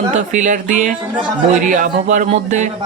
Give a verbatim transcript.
filler দিয়ে বৈরী আবহাওয়ার মধ্যে